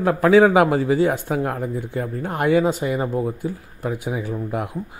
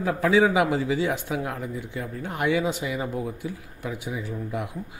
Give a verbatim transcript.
பன்னிரெண்டாம் அதிபதி அஸ்தங்கம் அடைஞ்சிருக்கு அப்படின்னா அயன சயன போகத்தில் பிரச்சனைகள் உண்டாகும்.